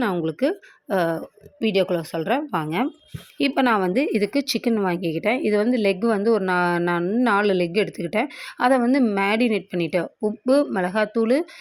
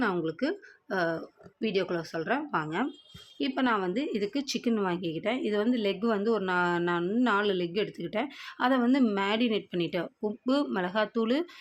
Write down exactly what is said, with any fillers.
நான் உங்களுக்கு வீடியோக்குள்ளே சொல்கிறேன் வாங்க. இப்போ நான் வந்து இதுக்கு சிக்கன் வாங்கிக்கிட்டேன். இது வந்து லெக் வந்து ஒரு நான் நான் நாலு லெக் எடுத்துக்கிட்டேன். அதை வந்து மேரினேட் பண்ணிவிட்டேன். உப்பு, மிளகாத்தூள்,